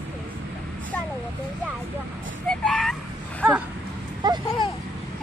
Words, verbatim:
算了，我蹲下来就好了。